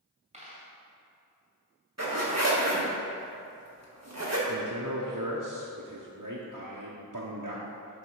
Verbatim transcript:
The Imperial Heiress with his right eye bunged up